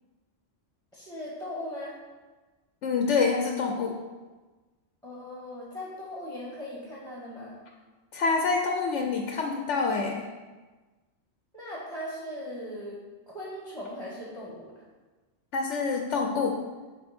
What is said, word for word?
是动物吗？嗯，对，它是动物。哦，在动物园可以看到的吗？它在动物园里看不到诶。那它是昆虫还是动物啊？它是动物。